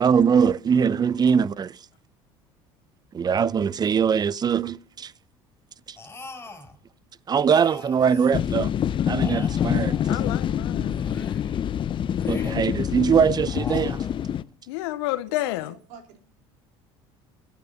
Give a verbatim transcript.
Oh Lord, you had to hook in at first. Yeah, I was gonna tell your ass up. I don't got him finna write a rap though. I done got inspired. I like mine. Fucking haters. Did you write your shit down? Yeah, I wrote it down.